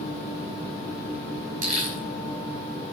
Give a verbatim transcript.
(no speech)